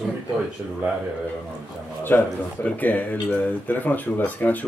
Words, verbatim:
Subito i cellulari avevano, diciamo, la certo, perché il telefono cellulare si chiama